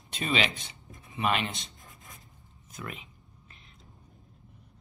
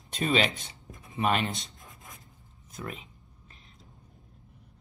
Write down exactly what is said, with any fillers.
two x minus three.